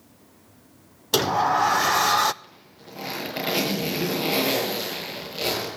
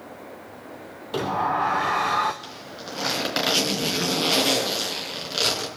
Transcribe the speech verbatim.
(no speech)